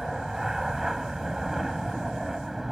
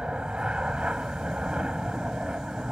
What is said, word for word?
(no speech)